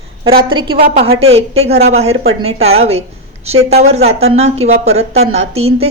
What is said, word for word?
रात्री किंवा पहाटे एकटे घराबाहेर पडणे टाळावे. शेतावर जाताना किंवा परतताना तीन ते